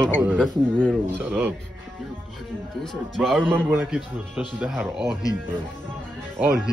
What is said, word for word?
Oh, definitely weird. Shut up. Bro, I remember when I came to the special, they had all heat, bro. All heat.